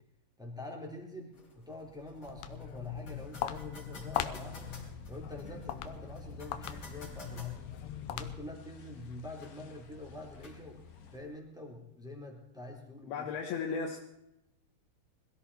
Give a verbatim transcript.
فانت على ما تنزل وتقعد كمان مع اصحابك ولا حاجه، لو انت نازل مثلا ساعه على العصر، لو انت نزلت من بعد العصر زي ما انت نازل بعد العصر، الناس كلها بتنزل من بعد المغرب كده وبعد العشاء، فاهم انت؟ وزي ما انت عايز تقول بعد العشاء دي اللي هي